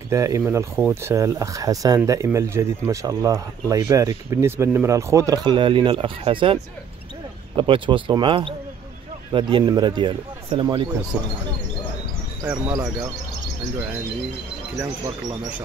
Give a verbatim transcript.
دائما الخوت الاخ حسن دائما الجديد ما شاء الله الله يبارك. بالنسبه للنمره الخوت راه خلاها لينا الاخ حسن، الا بغيت تواصلوا معاه راه ديال النمره ديالو. السلام عليكم. طير مالاكا عنده عامين كلام تبارك الله ما شاء الله.